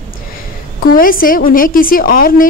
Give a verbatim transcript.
कुएं से उन्हें किसी और ने